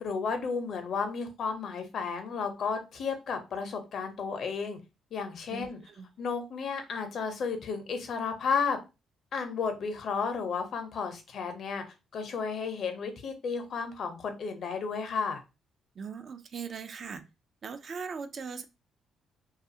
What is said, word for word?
หรือว่าดูเหมือนว่ามีความหมายแฝงแล้วก็เทียบกับประสบการณ์ตัวเองอย่างอืเช่นมนกเนี่ยอาจจะสื่อถึงอิสรภาพอ่านบทวิเคราะห์หรือว่าฟังพอดแคสต์เนี่ยก็ช่วยให้เห็นวิธีตีความของคนอื่นได้ด้วยค่ะ เนาะโอเคเลยค่ะแล้วถ้าเราเจอ